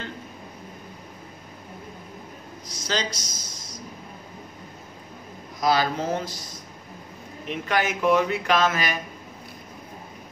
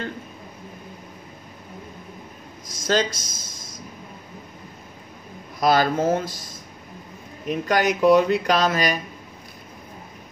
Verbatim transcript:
sex hormones, इनका एक और भी काम है